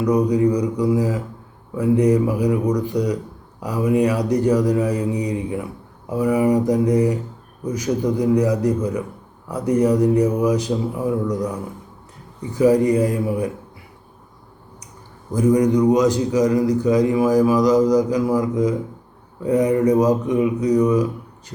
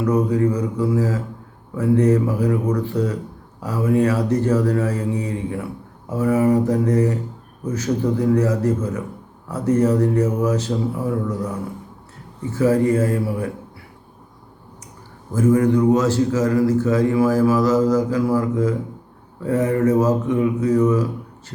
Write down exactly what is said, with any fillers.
ഓഹരി വെറുക്കുന്നവൻ്റെ മകന് കൊടുത്ത് അവനെ ആദ്യജാതനായി അംഗീകരിക്കണം. അവനാണ് തൻ്റെ പുരുഷത്വത്തിൻ്റെ ആദ്യഫലം. ആദ്യജാതിൻ്റെ അവകാശം അവനുള്ളതാണ്. ധിക്കാരിയായ മകൻ. ഒരുവന് ദുർവാശിക്കാരനും ധിക്കാരിയുമായ മാതാപിതാക്കന്മാർക്ക് അവരുടെ വാക്കുകൾക്ക്